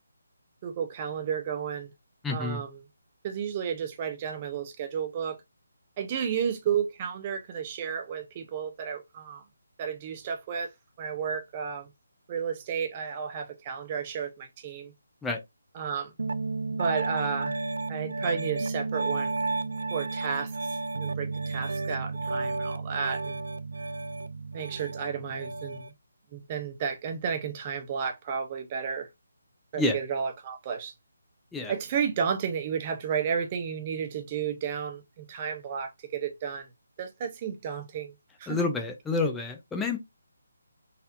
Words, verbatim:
Google Calendar going, Mhm. um, 'cause usually I just write it down in my little schedule book. I do use Google Calendar 'cause I share it with people that I, um, that I do stuff with when I work, um, real estate. I I'll have a calendar I share with my team. Right. Um, but, uh, I'd probably need a separate one for tasks and break the tasks out in time and all that, and make sure it's itemized and then that and then I can time block probably better, try to Yeah. get it all accomplished. Yeah. It's very daunting that you would have to write everything you needed to do down in time block to get it done. Does that seem daunting? A little bit, a little bit, but main